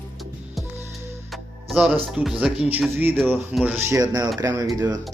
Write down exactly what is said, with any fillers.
Зараз тут закінчу з відео, може ще одне окреме відео